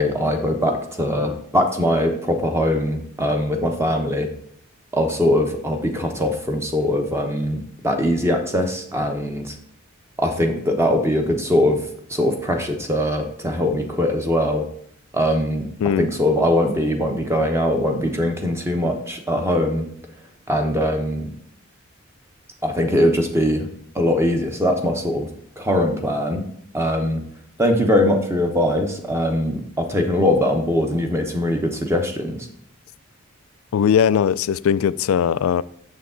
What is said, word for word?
I go back to back to my proper home um, with my family, I'll sort of I'll be cut off from sort of um, that easy access, and I think that that will be a good sort of sort of pressure to to help me quit as well. Um, mm. I think sort of I won't be won't be going out, won't be drinking too much at home, and um, I think it would just be a lot easier. So that's my sort of current plan. Um, thank you very much for your advice. Um, I've taken a lot of that on board, and you've made some really good suggestions. Well, yeah, no, it's it's been good to uh,